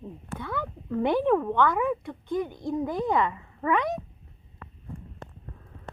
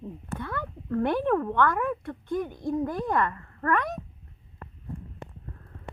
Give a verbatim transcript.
that many water to get in there, right?